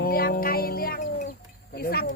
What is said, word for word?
เลี้ยงไก่เลี้ยงอีสัง